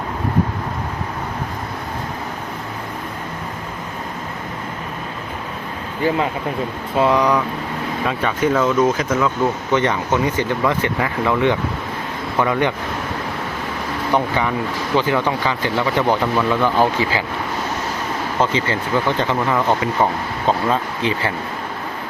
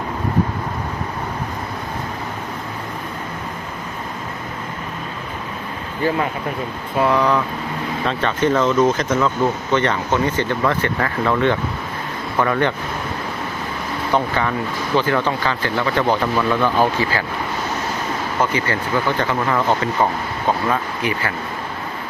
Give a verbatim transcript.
เยอะมากครับท่านผู้ชมพอหลังจากที่เราดูแคตตาล็อกดูตัวอย่างคนนี้เสร็จเรียบร้อยเสร็จนะเราเลือกพอเราเลือกต้องการตัวที่เราต้องการเสร็จเราก็จะบอกจำนวนเราจะเอากี่แผ่นพอกี่แผ่นเสร็จแล้วเขาจะคำนวณให้เราออกเป็นกล่องกล่องละกี่แผ่น